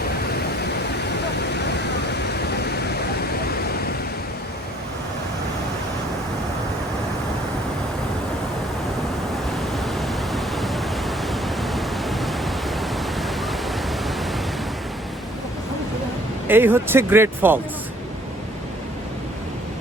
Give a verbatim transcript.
এই হচ্ছে great false.